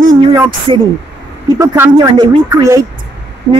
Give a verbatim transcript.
New York City. People come here and they recreate New